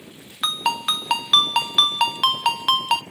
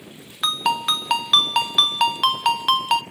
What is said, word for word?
(no speech)